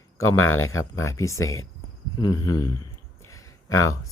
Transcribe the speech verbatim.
ก็มาเลยครับมาพิเศษอือหืออ้าว